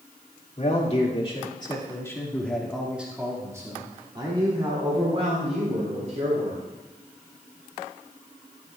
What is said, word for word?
Well, dear Bishop, said Felicia, who had always called him so, I knew how overwhelmed you were with your work.